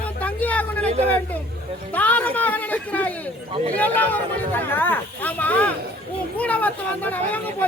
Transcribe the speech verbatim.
தங்கியாக நினைக்க வேண்டும். தாரமாக நினைக்கிறாய். ஆமா, உன் கூட வந்து வந்த